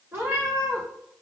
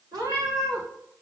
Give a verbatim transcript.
(no speech)